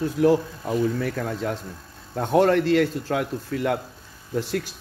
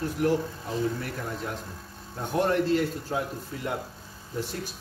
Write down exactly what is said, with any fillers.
too slow, I will make an adjustment. The whole idea is to try to fill up the six